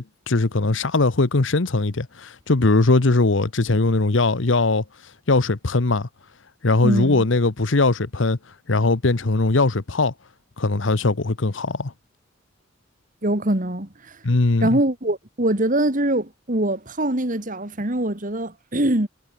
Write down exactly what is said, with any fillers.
就是可能杀的会更深层一点。就比如说，就是我之前用那种药药药水喷嘛，然后如果那个不是药水喷，嗯、然后变成那种药水泡，可能它的效果会更好。有可能。嗯。然后我我觉得就是我泡那个脚，反正我觉得